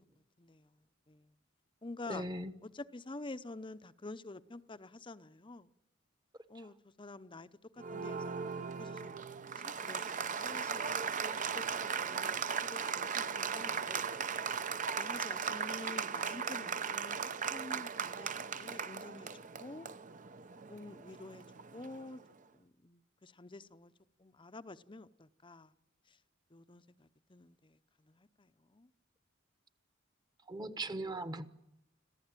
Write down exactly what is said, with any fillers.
드네요. 네. 뭔가 네. 어차피 사회에서는 다 그런 식으로 평가를 하잖아요. "어 그렇죠. 저 사람 나이도 똑같은데 이 사람 무슨 포지션에 있는지." 이런 식으로 하는 식으로 좀 지적하고 스트레스를 해소를 하는데 만약에 아까는 나한테 말씀을 조금 잘해 주고 인정해 주고 조금 위로해 주고 조금 그 잠재성을 조금 알아봐 주면 어떨까? 요런 생각이 드는데 가능할까요? 너무 중요한 부